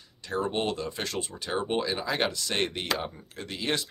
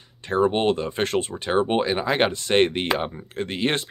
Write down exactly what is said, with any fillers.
terrible. The officials were terrible. And I got to say, the um, the E S